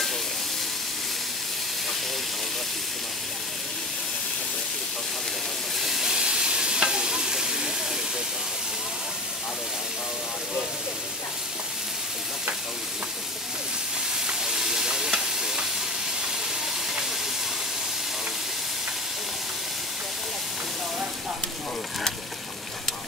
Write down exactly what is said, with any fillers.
(no speech)